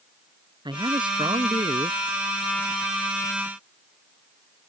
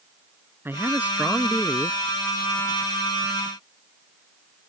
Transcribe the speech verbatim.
I have a strong belief